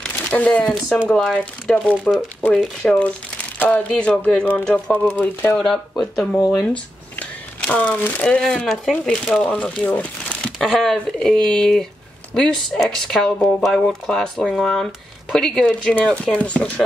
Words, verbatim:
And then some Goliath double weight shells. Uh, these are good ones. I'll probably pair it up with the Mullins. Um, and I think they fell on the heel. I have a loose Excalibur by World Class laying around. Pretty good generic canister shell.